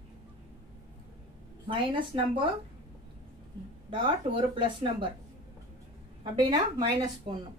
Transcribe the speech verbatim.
Minus number dot ஒரு plus number அப்படின்னா minus போடணும்.